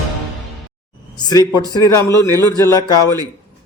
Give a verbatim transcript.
శ్రీ పొట్టి శ్రీరాములు నెల్లూరు జిల్లా కావలి